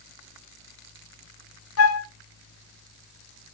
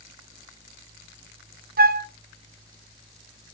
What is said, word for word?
(no speech)